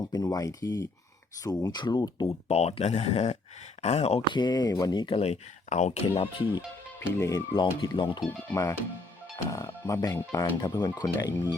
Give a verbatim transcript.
เป็นวัยที่สูงชะลูดตูดปอดแล้วนะฮะอ่าโอเควันนี้ก็เลยเอาเคล็ดลับที่พี่เลลองผิดลองถูกมาอ่ามาแบ่งปันถ้าเพื่อนๆคนไหนมี